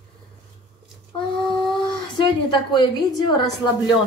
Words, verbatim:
Сегодня такое видео расслабленное.